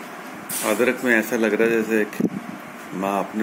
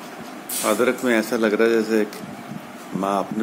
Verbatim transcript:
अदरक में ऐसा लग रहा है जैसे एक माँ अपने